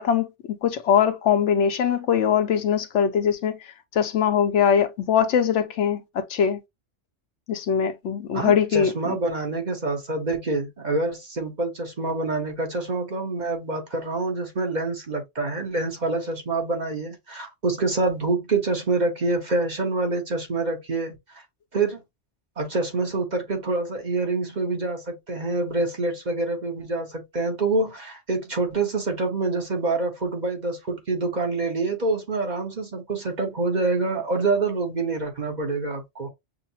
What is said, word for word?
हम कुछ और कॉम्बिनेशन में कोई और बिजनेस करते, जिसमें चश्मा हो गया या वॉचेस रखें अच्छे, जिसमें हाँ, घड़ी की। चश्मा बनाने के साथ साथ देखिए, अगर सिंपल चश्मा बनाने का, चश्मा मतलब मैं बात कर रहा हूँ जिसमें लेंस लगता है, लेंस वाला चश्मा आप बनाइए, उसके साथ धूप के चश्मे रखिए, फैशन वाले चश्मे रखिए। फिर आप चश्मे से उतर के थोड़ा सा इयररिंग्स पे भी जा सकते हैं, ब्रेसलेट्स वगैरह पे भी जा सकते हैं। तो वो एक छोटे से सेटअप में, जैसे बारह फुट बाई दस फुट की दुकान ले लिए तो उसमें आराम से सबको सेटअप हो जाएगा और ज्यादा लोग भी नहीं रखना पड़ेगा आपको।